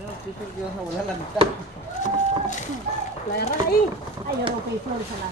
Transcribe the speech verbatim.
La de ahí, ay, yo rompí flores a la